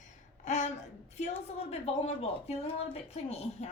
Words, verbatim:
Um, feels a little bit vulnerable, feeling a little bit clingy.